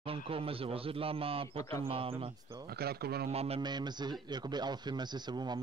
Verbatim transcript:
Vlnkou mezi vozidlama, potom máme, a krátkovlnou máme my mezi, jakoby alfy mezi sebou máme